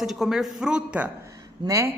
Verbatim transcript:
de comer fruta, né?